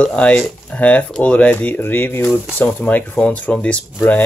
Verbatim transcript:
I have already reviewed some of the microphones from this brand.